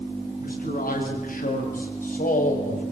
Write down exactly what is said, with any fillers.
Mister Isaac Sharp's Saul of